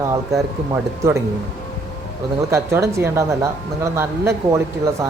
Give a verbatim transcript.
ആൾക്കാർക്ക് മടുത്തു തുടങ്ങിയിരുന്നു. അപ്പോൾ നിങ്ങൾ കച്ചവടം ചെയ്യേണ്ടതെന്നല്ല, നിങ്ങൾ നല്ല ക്വാളിറ്റി ഉള്ള സാധനം